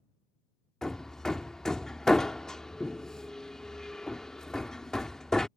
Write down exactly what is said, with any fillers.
(no speech)